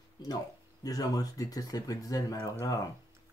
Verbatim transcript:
Non. Déjà, moi, je déteste les pretzels, mais alors là...